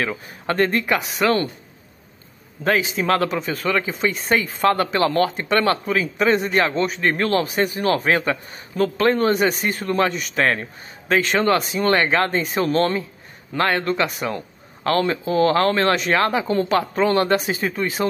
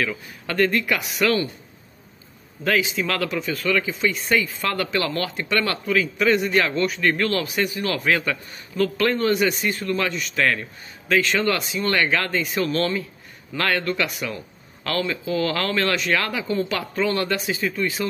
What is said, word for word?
A dedicação da estimada professora que foi ceifada pela morte prematura em treze de agosto de mil novecentos e noventa, no pleno exercício do magistério, deixando assim um legado em seu nome na educação. A homenageada como patrona dessa instituição